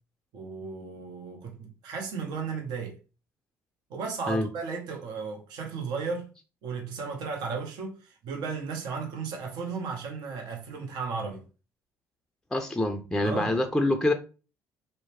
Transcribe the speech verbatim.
وكنت حاسس من جوه ان انا متضايق. وبس على طول ايوه. بقى لقيت آه، شكله اتغير والابتسامه طلعت على وشه. بيقول بقى للناس اللي معانا كلهم سقفوا لهم عشان قفلوا امتحان العربي. اصلا يعني بعد ده اه. كله كده؟